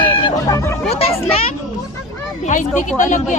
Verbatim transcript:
Putas lang? Ay, hindi kita lagyan.